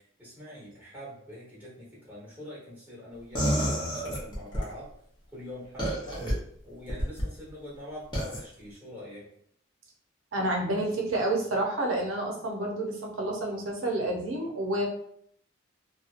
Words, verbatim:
اسمعي، حاب هيك جتني فكرة إنه شو رأيك نصير أنا وياك نشتغل مع بعض كل يوم حلقة، ويعني بس نصير نقعد مع بعض نتناقش فيه، شو رأيك؟ انا عجباني الفكره قوي الصراحه، لان انا اصلا برضو لسه مخلصه المسلسل القديم.